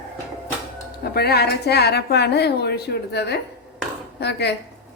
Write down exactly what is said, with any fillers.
അപ്പോഴേ അരച്ച അരപ്പാണ് ഒഴിച്ചു കൊടുത്തത്. ഓക്കെ.